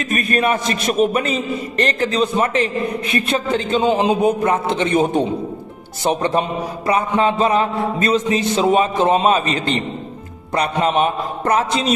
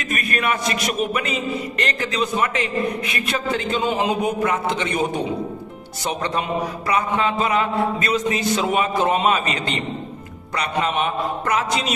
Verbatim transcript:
વિષયના શિક્ષકો બની એક દિવસ માટે શિક્ષક તરીકેનો અનુભવ પ્રાપ્ત કર્યો હતો. સૌપ્રથમ પ્રાર્થના દ્વારા દિવસની શરૂઆત કરવામાં આવી હતી. પ્રાર્થનામાં પ્રાચીન